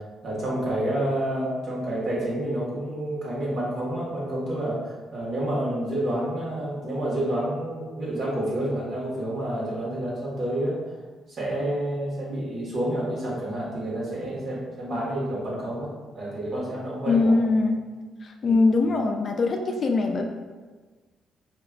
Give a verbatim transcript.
ở trong cái, ơ, trong cái tài chính thì nó cũng khái niệm bán khống á. Bán khống tức là, ờ, nếu mà dự đoán, a, nếu mà dự đoán ví dụ giá cổ phiếu chẳng hạn, giá cổ phiếu mà dự đoán thời gian sắp tới á sẽ sẽ bị xuống chẳng bị sập chẳng hạn, thì người ta sẽ sẽ sẽ bán đi kiểu bán khống á. Ờ, thì cái concept nó cũng vậy thôi. Ừm, ừm, đúng rồi, mà tôi thích cái phim này bởi